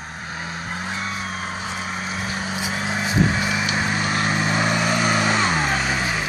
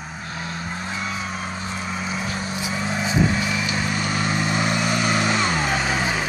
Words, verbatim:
(no speech)